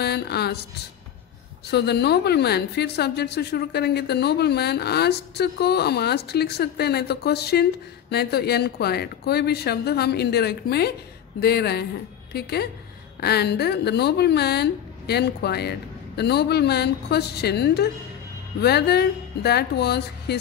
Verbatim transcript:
Man asked, so the nobleman, फिर subject से शुरू करेंगे तो नोबलमैन आस्क्ड को हम आस्क्ड लिख सकते हैं, नहीं तो क्वेश्चन, नहीं तो एनक्वायर्ड, कोई भी शब्द हम इनडायरेक्ट में दे रहे हैं, ठीक है। And the nobleman एनक्वायर्ड, the nobleman questioned whether that was his